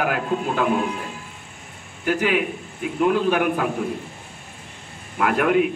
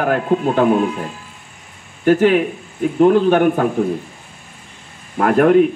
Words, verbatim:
खूप मोठा माणूस आहे. त्याचे एक दोनच उदाहरण सांगतो मी. माझ्यावरही